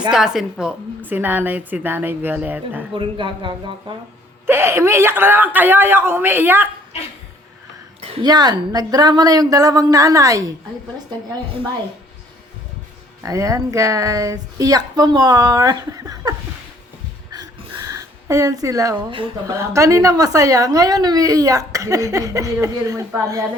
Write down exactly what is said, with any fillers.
Kasin po, si nanay at si nanay Violeta. Ano po rin gagaga ka? Te, umiiyak na naman kayo. Ayoko umiiyak. Yan, nagdrama na yung dalawang nanay. Aliparas ka niya yung imay. Ayan guys. Iyak pa more. Ayan sila oh. Kanina masaya, ngayon umiiyak. Binibiro mo yung pamilya.